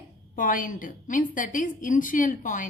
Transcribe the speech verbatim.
point, means that is initial point.